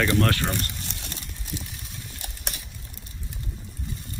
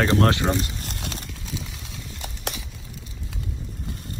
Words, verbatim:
bag of mushrooms.